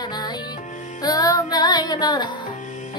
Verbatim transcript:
ない。